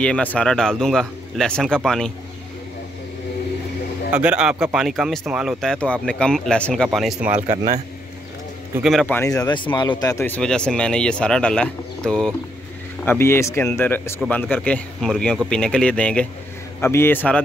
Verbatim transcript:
ये मैं सारा डाल दूंगा लहसुन का पानी। अगर आपका पानी कम इस्तेमाल होता है तो आपने कम लहसुन का पानी इस्तेमाल करना है, क्योंकि मेरा पानी ज़्यादा इस्तेमाल होता है तो इस वजह से मैंने ये सारा डाला है। तो अब ये इसके अंदर इसको बंद करके मुर्गियों को पीने के लिए देंगे। अब ये सारा